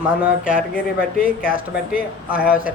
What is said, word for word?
మన కేటగిరీ బట్టి, క్యాస్ట్ బట్టి ఆ